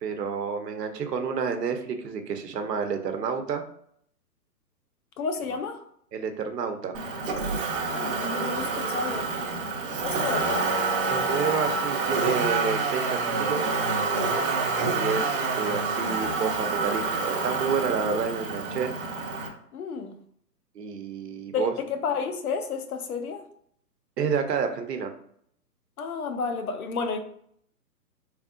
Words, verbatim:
pero me enganché con una de Netflix y que se llama El Eternauta. ¿Cómo se llama? El Eternauta. No, no he escuchado. ¿Es nueva? Es nueva, sí, tiene seis capítulos y es eh, así post-apocalíptica. Está muy buena, la verdad, y me enganché. Mm. ¿Y ¿De, vos? de qué país es esta serie? Es de acá, de Argentina. Ah, vale, vale. Bueno,